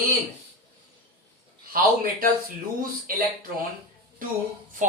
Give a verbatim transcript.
In how metals lose electron to form